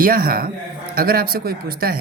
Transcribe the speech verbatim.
यहाँ अगर आपसे कोई पूछता है